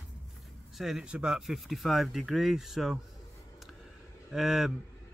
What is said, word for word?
saying it's about fifty-five degrees, so um,